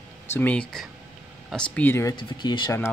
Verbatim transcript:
to make a speedy rectification of